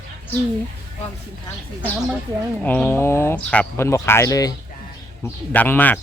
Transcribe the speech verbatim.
อืมถามมันเสียงอ๋อครับเพิ่นบ่ขายเลยดังมาก